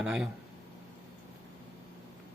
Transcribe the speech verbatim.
많아요.